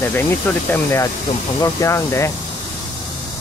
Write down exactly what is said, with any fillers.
네, 매미 소리 때문에 아주 좀 번거롭긴 하는데